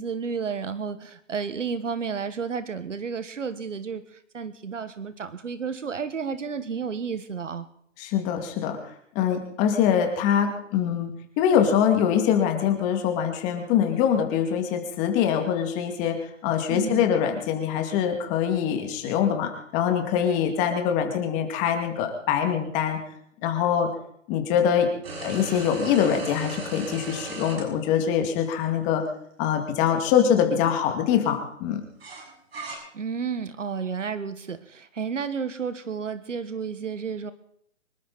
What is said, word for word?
自律了，然后，呃，另一方面来说，它整个这个设计的就是像你提到什么长出一棵树，哎，这还真的挺有意思的啊。是的是的。嗯，而且它嗯，因为有时候有一些软件不是说完全不能用的，比如说一些词典或者是一些，呃，学习类的软件，你还是可以使用的嘛。然后你可以在那个软件里面开那个白名单，然后你觉得，呃，一些有益的软件还是可以继续使用的，我觉得这也是它那个，呃，比较设置得比较好的地方，嗯。嗯，哦，原来如此。诶，那就是说除了借助一些这种